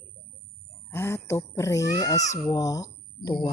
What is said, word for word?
Ah, to pray as walk to